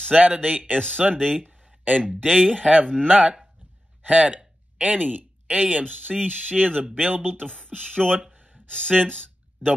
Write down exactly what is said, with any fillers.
Saturday and Sunday, and they have not had any A M C shares available to short since